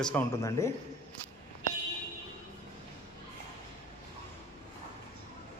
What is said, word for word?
గా ఉంటుందండి.